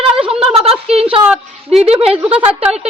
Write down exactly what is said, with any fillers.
সুন্দর মতো স্ক্রিনশট দিদি ফেসবুকে ছাড়তে